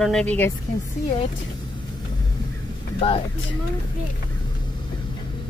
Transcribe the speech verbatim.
I don't know if you guys can see it, but